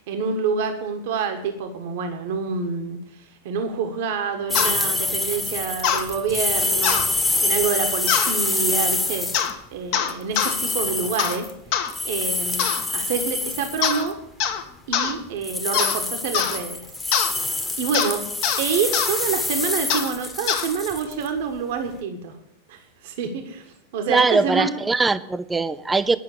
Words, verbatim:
en un lugar puntual, tipo como, bueno, en un, en un juzgado, en una dependencia del gobierno, en algo de la policía, ¿viste? Eh, en ese tipo de lugares, eh, haces esa promo y eh, lo reforzás en las redes. Y bueno, e ir toda la semana, decir, bueno, cada semana voy llevando a un lugar distinto. Sí. O sea, claro, semana... para llegar, porque hay que